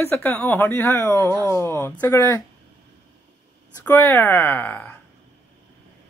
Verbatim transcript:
再看哦，好厉害哦！哦，这个嘞 ，Square。